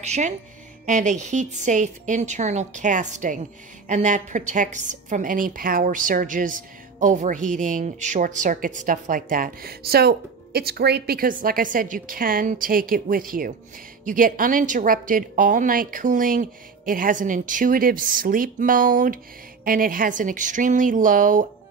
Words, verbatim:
and a heat-safe internal casting, and that protects from any power surges, overheating, short circuit, stuff like that. So it's great because, like I said, you can take it with you. You get uninterrupted all-night cooling. It has an intuitive sleep mode, and it has an extremely low